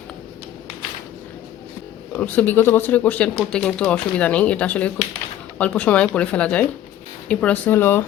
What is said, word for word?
So বিগত বছরের question পড়তে কিন্তু অসুবিধা নেই, এটা আসলে খুব অল্প সময়ে পড়ে ফেলা যায়। এরপর আছে হলো